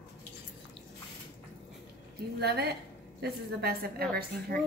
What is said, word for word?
You love it? This is the best I've ever seen her